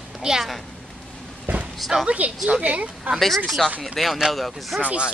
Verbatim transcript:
All yeah. The time. Stop. Oh, look at Ethan. I'm basically Hershey's. stalking it. They don't know though because it's Hershey's not live.